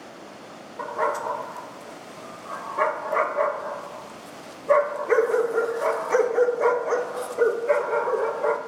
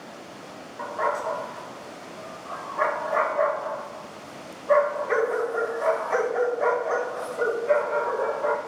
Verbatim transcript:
(no speech)